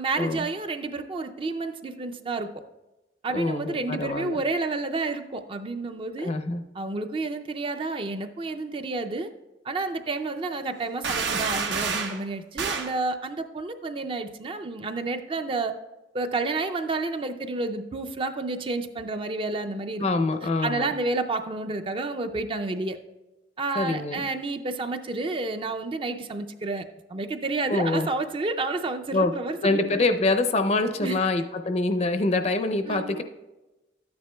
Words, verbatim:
Marriage ம். ஆயும் ரெண்டு பேருக்கும் ஒரு த்ரீ மந்த்ஸ் டிஃபரன்ஸ் தான் இருக்கும். ஓ! அப்டின்னும்போது ரெண்டு பேருமே பரவால்ல. ஒரே லெவல்ல தான் இருப்போம். அப்டின்னும்போது, அவங்களுக்கும் எதுவும் தெரியாதா, எனக்கும் எதுவும் தெரியாது. ஆனா அந்த டைம்ல வந்து நாங்க கட்டாயமா சமைச்சு தான் ஆகணும் அப்டின்ற மாரி ஆயிடுச்சு. அந்த அந்த பொண்ணுக்கு வந்து என்ன ஆயிடுச்சுன்னா, அந்த நேரத்துல அந்த இப்ப கல்யாணம் ஆகி வந்தாலே நம்மளுக்கு தெரியும்ல, இது ப்ரூஃப்லாம் கொஞ்சம் சேஞ்ச் பண்ற மாரி வேல அந்த மாரி இருக்கும். ஆமா, ஆமா. அதனால அந்த வேல பார்க்கணுன்றதுக்காக அவங்க போயிட்டாங்க வெளிய. ஆ சரிங்க. அ "நீ இப்ப சமைச்சுரு. நான் வந்து நைட்டு சமைச்சுக்கிறேன்." சமைக்க தெரியாது. ஓ! ஆனா சமைச்சுரு, நானும் ஓ! சமைச்சுர்றேன்ற மாரி ரெண்டு சொல்லிட்டாங்க. பேரும் எப்படியாவது சமாளிச்சிடலாம். இப்ப நீ இந்த இந்த டைம நீ ஆமா. பார்த்துக்க